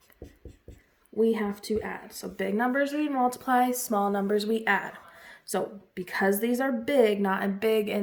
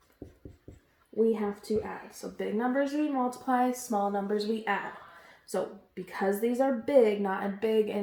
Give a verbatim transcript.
we have to add. So big numbers we multiply, small numbers we add. So because these are big, not a big and